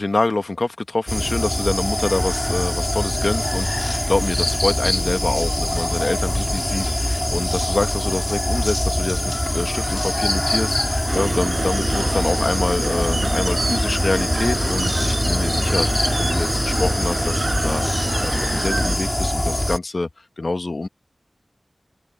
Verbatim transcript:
den Nagel auf den Kopf getroffen. Schön, dass du deiner Mutter da was, äh, was Tolles gönnst und glaub mir, das freut einen selber auch, wenn man seine Eltern glücklich sieht und dass du sagst, dass du das direkt umsetzt, dass du dir das mit äh, Stift und Papier notierst. Ja, damit, damit wird es dann auch einmal, äh, einmal physisch Realität und ich bin mir sicher, wenn du jetzt gesprochen hast, dass du da auf einem sehr guten Weg bist und das Ganze genauso um